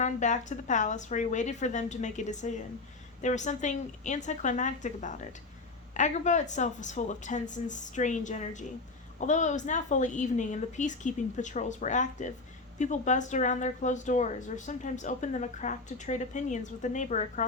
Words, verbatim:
on back to the palace, where he waited for them to make a decision. There was something anticlimactic about it. Agrabah itself was full of tense and strange energy. Although it was now fully evening and the peacekeeping patrols were active, people buzzed around their closed doors, or sometimes opened them a crack to trade opinions with a neighbor across